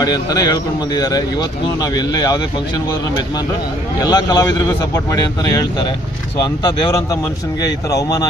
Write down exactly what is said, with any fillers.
ಮಾಡಿ ಅಂತಾನೆ ಹೇಳ್ಕೊಂಡು ಬಂದಿದ್ದಾರೆ. ಇವತ್ತಿಗೂ ನಾವು ಎಲ್ಲೇ ಯಾವುದೇ ಫಂಕ್ಷನ್ಗೆ ಹೋದ್ರೆ ನಮ್ಮ ಯಜಮಾನರು ಎಲ್ಲ ಕಲಾವಿದರಿಗೂ ಸಪೋರ್ಟ್ ಮಾಡಿ ಅಂತಾನೆ ಹೇಳ್ತಾರೆ. ಸೊ ಅಂತ ದೇವರಂತ ಮನುಷ್ಯನಿಗೆ ಈ ತರ ಅವಮಾನ